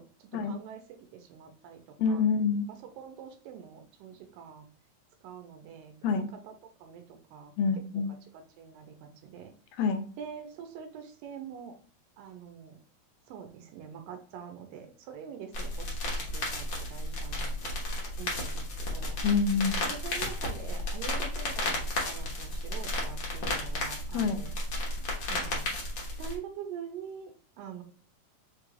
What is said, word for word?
ちょっと考えすぎてしまったりとか、はい、パソコンとしても長時間使うので首肩とか目とか結構ガチガチになりがちで、はい、でそうすると姿勢もあのそうですね曲がっちゃうので、そういう意味でそのポジティブって大事だなと思ったんですけど、自分の中でアイエルティーダーの話をしろっていうのは、はい、額の部分にあの